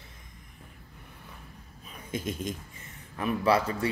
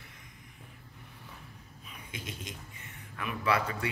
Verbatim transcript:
I'm about to be